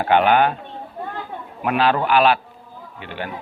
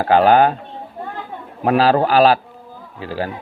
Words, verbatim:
Kala menaruh alat gitu kan.